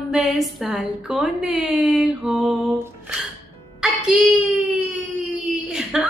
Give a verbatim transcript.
¿Dónde está el conejo? ¡Aquí!